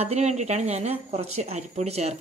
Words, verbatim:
അതിന് വേണ്ടിയിട്ടാണ് ഞാൻ കുറച്ച് അരിപ്പൊടി ചേർത്തത്.